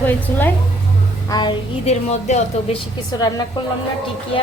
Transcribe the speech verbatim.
ওই চুলায়। আর ঈদের মধ্যে অত বেশি কিছু রান্না করলাম না, টিকিয়া